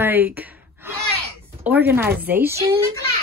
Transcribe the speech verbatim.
like yes. organization.